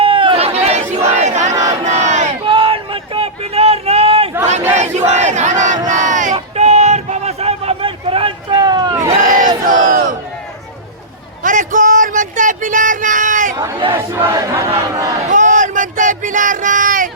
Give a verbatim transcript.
सांगल्याशिवाय राहणार नाही. कोण म्हणतो पिणार नाही? सांगल्याशिवाय राहणार नाही. डॉक्टर बाबासाहेब आंबेडकरांचा विजय असो. अरे कोण म्हणतंय पिणार नाही? सांगल्याशिवाय राहणार नाही. कोण म्हणतंय पिणार नाही?